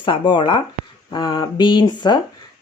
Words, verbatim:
സബോള, ബീൻസ്,